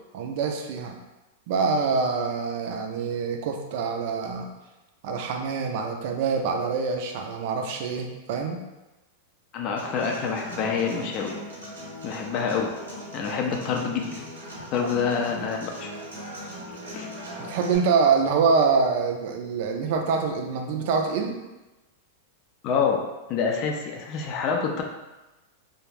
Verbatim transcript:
اقوم دايس فيها بقى، يعني كفتة على على حمام على كباب على ريش على معرفش ايه، فاهم. انا اكتر اكله بحبها هي المشاوي، بحبها قوي. انا بحب الطرب جدا، الطرب ده انا بعشقه. بتحب انت اللي هو ال- الليفه بتاعته المنديل بتاعه تقيل؟ اه ده اساسي اساسي حلاوه الطرب.